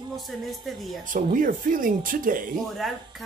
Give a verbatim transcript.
En este día. So we are feeling today